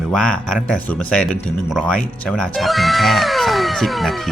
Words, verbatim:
ว่าตั้งแต่ ศูนย์เปอร์เซ็นต์ จนถึงหนึ่งร้อยใช้เวลาชาร์จเพียงแค่สามสิบนาที